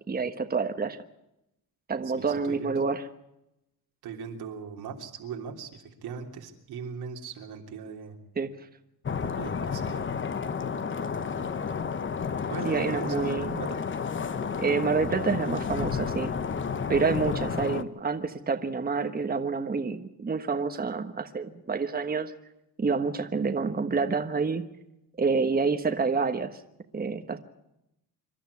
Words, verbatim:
y ahí está toda la playa. Está como Sí, todo sí, en el estoy mismo viendo, lugar. estoy viendo Maps, Google Maps, y efectivamente es inmenso la cantidad de, Sí, de islas que hay. ¿Cuál sí, es la hay más unas famosa? muy... eh, Mar del Plata es la más famosa, sí, pero hay muchas. Hay... Antes está Pinamar, que era una muy, muy famosa hace varios años. Iba mucha gente con, con plata ahí, eh, y de ahí cerca hay varias. Eh, está